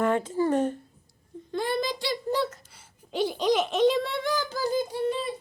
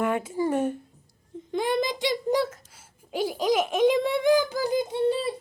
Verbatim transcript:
Verdin mi? Mehmet'im bak. El, el, elime ver paletini.